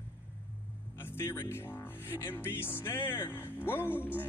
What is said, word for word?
etheric, and be snare. Whoa.